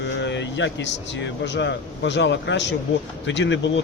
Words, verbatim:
якість бажала краще, бо тоді не було